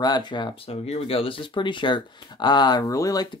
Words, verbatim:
Rat Trap. So here we go. This is pretty short. Uh, I really like the